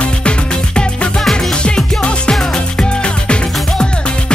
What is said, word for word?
(no speech)